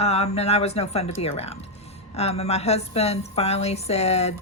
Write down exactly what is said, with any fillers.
um, and I was no fun to be around. Um, and my husband finally said,